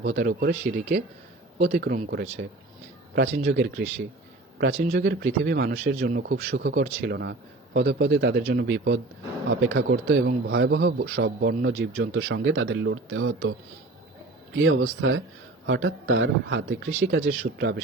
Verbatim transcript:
সভ্যতার উপরে সিঁড়িকে অতিক্রম করেছে। প্রাচীন যুগের কৃষি। প্রাচীন যুগের পৃথিবী মানুষের জন্য খুব সুখকর ছিল না। পদে পদে তাদের জন্য বিপদ অপেক্ষা করত এবং ভয়াবহ সব বন্য জীবজন্তুর সঙ্গে তাদের লড়তে হতো। এই অবস্থায় হঠাৎ তার হাতে কৃষিকাজের সূত্র আবিষ্কার